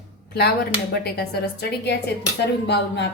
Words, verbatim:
Flower ને બટેકા સરસ ચડી ગયા છે. તો સર્વિંગ બાઉલમાં